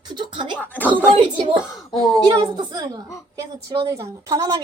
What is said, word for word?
부족하네? 더 벌지 뭐 어. 이러면서 또 쓰는 거야. 그래서 줄어들지 않아. 가난하게